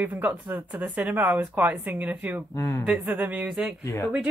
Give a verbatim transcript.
even got to the, to the cinema, I was quite singing a few mm. bits of the music. Yeah. But we do